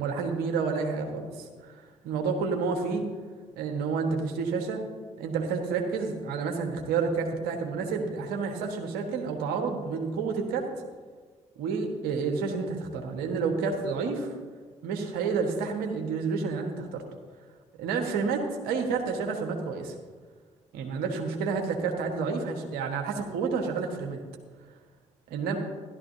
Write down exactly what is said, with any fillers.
ولا حاجه كبيره ولا اي حاجه خالص. الموضوع كل ما هو فيه ان هو انت بتشتري شاشه، انت محتاج تركز على مثلا اختيار الكارت بتاعك المناسب عشان ما يحصلش مشاكل او تعارض بين قوه الكارت والشاشه اللي انت هتختارها، لان لو الكارت ضعيف مش هيقدر يستحمل الريزوليوشن اللي انت اخترته. انما الفريمات اي كارت هيشغل فريمات كويسه، يعني ما عندكش مشكله، هات لك كارت عادي ضعيف يعني على حسب قوته هيشغل لك فريمات. انما